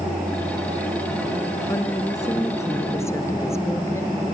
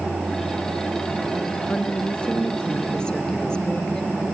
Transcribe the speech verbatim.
On the initial phase, the circuit is broken.